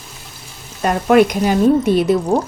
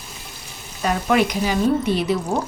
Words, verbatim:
তারপর এখানে আমি দিয়ে দেবো